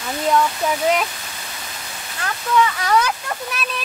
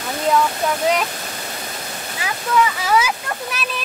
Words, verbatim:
अभी ऑफ कर रहे। आपको आवाज तो सुना नहीं